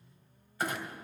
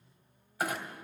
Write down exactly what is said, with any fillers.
(no speech)